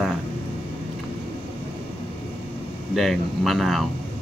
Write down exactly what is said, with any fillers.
แดงมะนาว